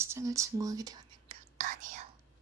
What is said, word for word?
사랑을 증오하게 되었는가? 아니야.